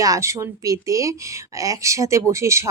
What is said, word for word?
আসন পেতে একসাথে বসে